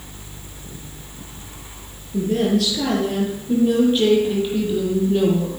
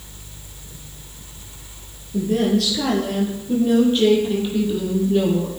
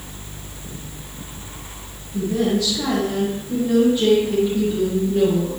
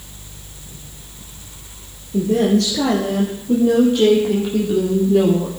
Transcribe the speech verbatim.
And then Skyland with no J. Pinckney Bloom, no more.